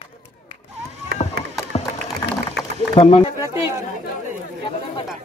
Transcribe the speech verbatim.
सम्मान